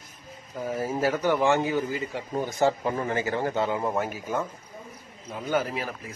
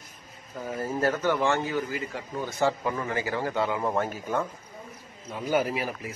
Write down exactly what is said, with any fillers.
இந்த இடத்துல வாங்கி ஒரு வீடு கட்டணும், ரிசார்ட் பண்ணணும்னு நினைக்கிறவங்க தாராளமாக வாங்கிக்கலாம். நல்ல அருமையான பிளேஸ்.